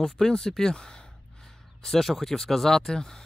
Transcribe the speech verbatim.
В принципі, все, що хотів сказати.